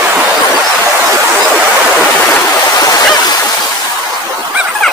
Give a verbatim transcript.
(no speech)